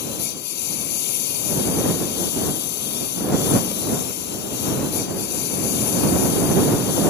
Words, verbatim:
(no speech)